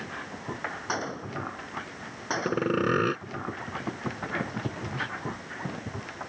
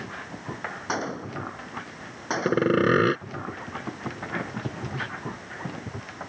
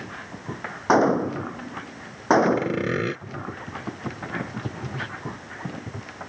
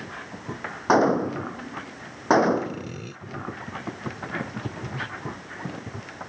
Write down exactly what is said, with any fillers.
(no speech)